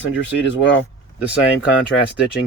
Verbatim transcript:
Passenger seat as well, the same contrast stitching.